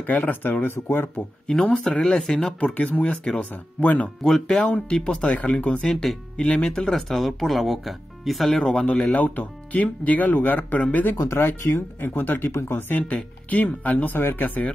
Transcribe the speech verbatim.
sacar el rastreador de su cuerpo, y no mostraré la escena porque es muy asquerosa. Bueno, golpea a un tipo hasta dejarlo inconsciente, y le mete el rastreador por la boca, y sale robándole el auto. Kim llega al lugar, pero en vez de encontrar a Kyung, encuentra al tipo inconsciente. Kim, al no saber qué hacer,